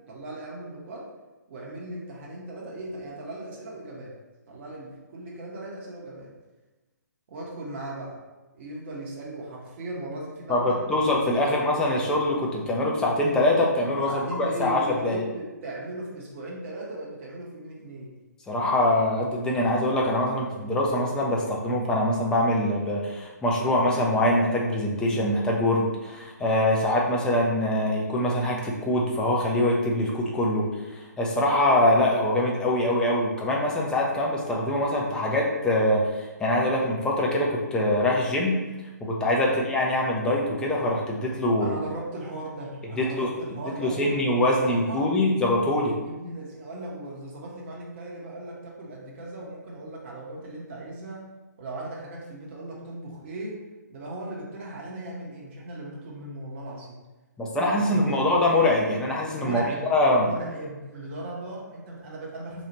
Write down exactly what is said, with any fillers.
طلع لي اعمل جروبات واعمل لي امتحانين ثلاثه ايه يعني طلع لي اسئله واجابات، طلع لي كل الكلام ده عليه اسئله واجابات وادخل معاه بقى يفضل يسالني وحرفيا مرات في فبتوصل في الاخر مثلا الشغل اللي كنت بتعمله بساعتين ثلاثه بتعمله مثلا في ربع ساعه عشر دقايق، بتعمله في اسبوعين ثلاثه بقى بتعمله في يومين اثنين. صراحه قد الدنيا. انا عايز اقول لك انا مثلا في الدراسه مثلا بستخدمه، فانا مثلا بعمل ب- مشروع مثلا معين محتاج برزنتيشن محتاج وورد، آه ساعات مثلا آه، يكون مثلا هكتب كود فهو خليه يكتب لي الكود كله. الصراحه لا هو جامد قوي قوي قوي. وكمان مثلا ساعات كمان بستخدمه مثلا في حاجات آه، يعني عايز اقول لك من فتره كده كنت آه، رايح الجيم وكنت عايز ابتدي يعني اعمل دايت وكده، فرحت اديت انا له جربت الحوار ده انا اديت له جربت الحوار اديت له ده سني ووزني وطولي اه ظبطولي. ابن الذين قال لك وظبط لي كمان الكالوري بقى، قال لك تاكل قد كذا وممكن اقول لك على الوجبات اللي انت عايزها، ولو عندك حاجات في البيت اقول لك تطبخ ايه. ده بقى هو اللي بيقترح علينا يعمل ايه، مش احنا اللي بنطلب منه والله العظيم. بس انا حاسس ان الموضوع ده مرعب، يعني انا حاسس ان الموضوع مرعب ده مرعب لدرجه انت انا بت- انا بخاف